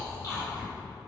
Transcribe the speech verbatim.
(no speech)